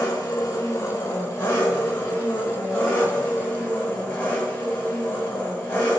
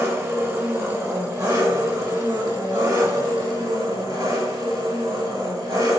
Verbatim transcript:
(no speech)